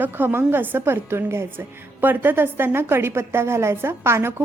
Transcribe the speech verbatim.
खमंग असं परतून घ्यायचं. परतत असताना कढीपत्ता घालायचा. पानं खूप